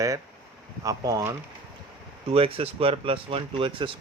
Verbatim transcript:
upon two x square plus one, two x square